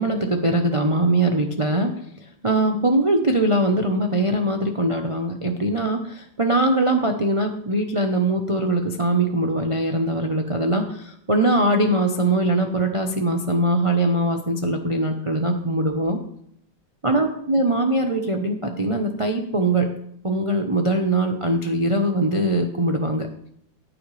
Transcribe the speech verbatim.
திருமணத்துக்கு பிறகு தான் மாமியார் வீட்ல, அ பொங்கல் திருவிழா வந்து ரொம்ப வேற மாதிரி கொண்டாடுவாங்க. எப்படின்னா, இப்ப நாங்கலாம் பார்த்தீங்கன்னா, வீட்ல அந்த மூத்தோர்களுக்கு சாமி கும்பிடுவோம் இல்ல இறந்தவர்களுக்கு. அதெல்லாம் ஒண்ணு ஆடி மாசமோ, இல்லன்னா புரட்டாசி மாசம் மாகாளி அமாவாசைன்னு சொல்லக்கூடிய நாட்கள்ல தான் கும்பிடுவோம். ஆனா வந்து மாமியார் வீட்ல எப்படின்னு பார்த்தீங்கன்னா, அந்த தை பொங்கல், பொங்கல் முதல் நாள் அன்று இரவு வந்து கும்பிடுவாங்க.